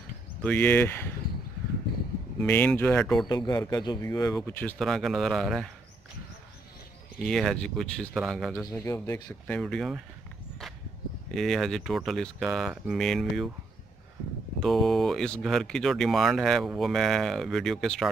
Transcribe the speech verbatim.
तो ये मेन जो है टोटल घर का जो व्यू है वो कुछ इस तरह का नज़र आ रहा है। ये है जी कुछ इस तरह का, जैसा कि आप देख सकते हैं वीडियो में। ये है जी टोटल इसका मेन व्यू। तो इस घर की जो डिमांड है वो मैं वीडियो के स्टार्ट